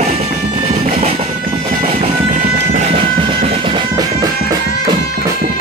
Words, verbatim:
(no speech)